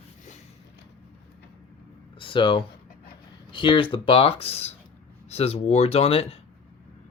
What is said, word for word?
So here's the box. It says Wards on it.